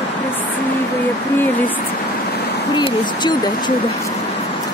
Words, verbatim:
Красивая прелесть. Прелесть, чудо, чудо.